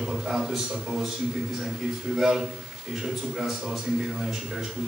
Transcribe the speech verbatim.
át összeadva szintén tizenkét fővel, és öt cukrásszal szintén nagyon sikeres